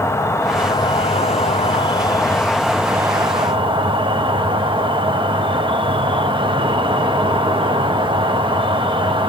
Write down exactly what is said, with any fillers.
(no speech)